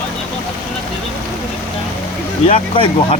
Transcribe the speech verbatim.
ইয়াক কয় গুৱাহাটী